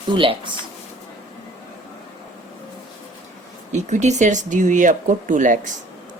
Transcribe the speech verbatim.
To lakhs. Equity shares दी हुई है आपको टू लैक्स।